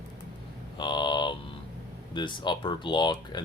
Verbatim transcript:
um, this upper block, and